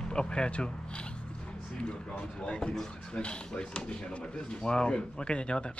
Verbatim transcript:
up here too. Seem to have gone to all the most expensive places to handle my business. Wow, look at you, that.